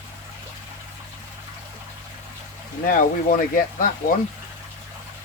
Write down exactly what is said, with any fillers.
Now we want to get that one